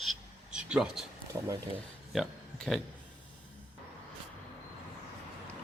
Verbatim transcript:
Strut. Top man, yeah. Yeah, okay.